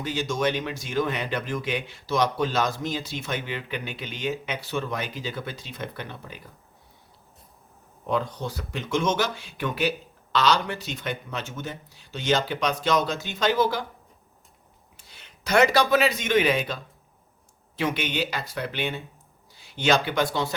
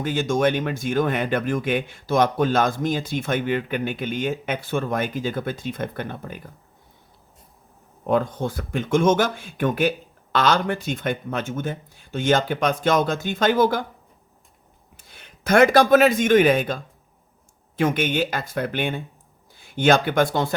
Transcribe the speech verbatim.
क्योंकि ये दो एलिमेंट जीरो हैं डब्ल्यू के, तो आपको लाजमी है थ्री फाइव एट करने के लिए एक्स और वाई की जगह पे थ्री फाइव करना पड़ेगा। और हो सक बिल्कुल होगा क्योंकि आर में थ्री फाइव मौजूद है, तो ये आपके पास क्या होगा, थ्री फाइव होगा। थर्ड कंपोनेंट जीरो ही रहेगा क्योंकि ये एक्स वाई प्लेन है। ये आपके पास कौन सा